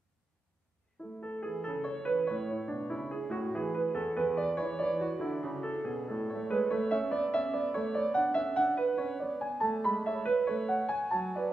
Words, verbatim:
(no speech)